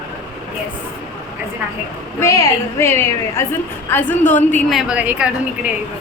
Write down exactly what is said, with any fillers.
Yes अजून आहे. वे वे वे वे अजून अजून दोन तीन नाही बघा, एक अजून इकडे आहे.